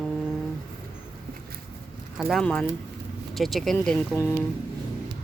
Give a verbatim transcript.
halaman. Che-checkin din kung